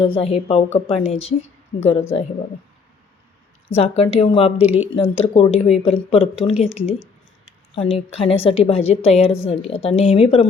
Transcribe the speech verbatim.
गरज आहे, पाव कप पाण्याची गरज आहे बघा. झाकण ठेवून वाफ दिली, नंतर कोरडी होईपर्यंत परतून घेतली आणि खाण्यासाठी भाजी तयार झाली. आता नेहमीप्रमाणे